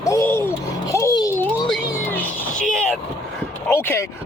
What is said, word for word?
Oh, holy shit. Okay,